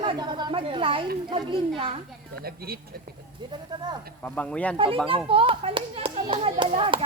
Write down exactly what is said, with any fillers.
Mag-line, mag-linya. Pabango yan, pabango. Palinya po, palinya sa mga dalaga.